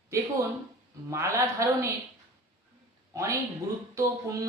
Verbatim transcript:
দেখুন, মালা ধারণের অনেক গুরুত্বপূর্ণ